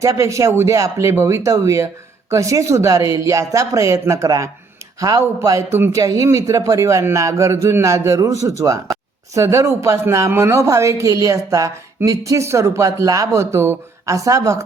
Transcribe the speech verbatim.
आजच्यापेक्षा उद्या आपले भवितव्य कसे सुधारेल याचा प्रयत्न करा. हा उपाय तुमच्याही मित्रपरिवारांना गरजूंना जरूर सुचवा. सदर उपासना मनोभावे केली असता निश्चित स्वरूपात लाभ होतो असा भक्त